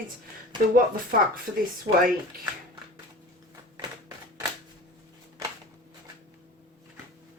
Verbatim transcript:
The what the fuck for this week.